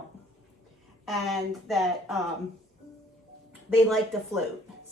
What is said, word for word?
and that um, they like to float.